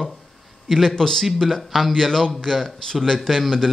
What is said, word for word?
Il est possible un dialogue sur les thèmes de